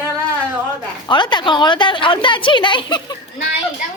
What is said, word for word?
ଅଳତା ଅଳତା କଣ ଅଳତା ଅଳତା ଅଛି ନାଇଁ ନାଇଁ